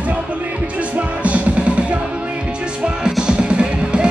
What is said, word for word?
Don't believe me, just watch. Don't believe me, just watch.